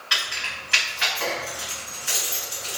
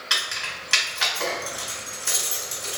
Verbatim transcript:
(no speech)